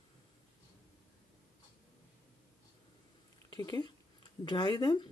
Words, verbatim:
ठीक है, dry them